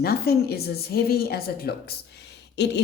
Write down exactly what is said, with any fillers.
Nothing is as heavy as it looks. It is